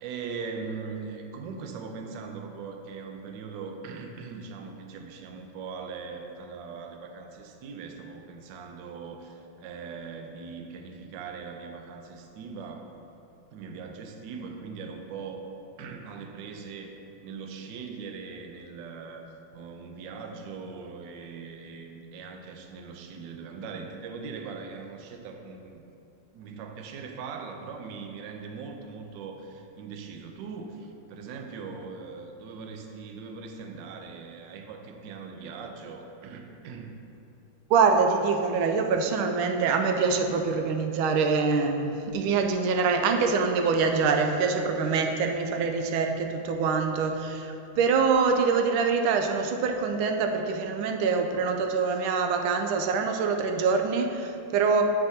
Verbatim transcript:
E, comunque stavo pensando proprio che è un periodo, diciamo, che ci avviciniamo un po' alle, alla- alle vacanze estive, stavo pensando eh, di pianificare la mia vacanza estiva, il mio viaggio estivo e quindi ero un po' alle prese nello scegliere nel- un viaggio e, e- e anche nello scegliere dove andare. Ti devo dire, guarda, che è una scelta, mm, mi fa piacere farla, però mi, mi rende molto molto indeciso. Tu, per esempio, eh, dove vorresti, dove vorresti andare? Hai qualche piano di viaggio? Guarda, ti dico, allora, io personalmente a me piace proprio organizzare eh, i viaggi in generale, anche se non devo viaggiare, mi piace proprio mettermi, fare ricerche e tutto quanto. Però ti devo dire la verità, sono super contenta perché finalmente ho prenotato la mia vacanza, saranno solo tre giorni, però